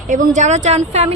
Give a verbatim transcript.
এবং যারা চান ফ্যামিলি